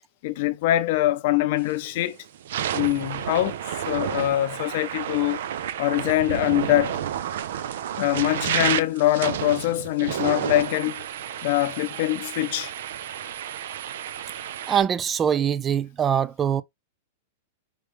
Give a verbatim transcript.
It required a fundamental shift in how so, uh, society to origin and that uh, much handled Laura process and it's not like an the flipping switch. And it's so easy uh, to